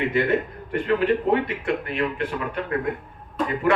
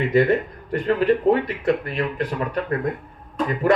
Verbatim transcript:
दे रहे, तो इसमें मुझे कोई दिक्कत नहीं है, उनके समर्थन में मैं ये पूरा